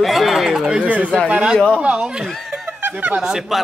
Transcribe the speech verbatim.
Separado com a ONG. Separado.